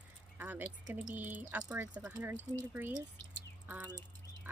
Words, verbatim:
Um, it's going to be upwards of one hundred ten degrees. Um,